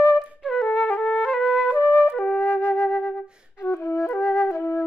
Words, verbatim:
(no speech)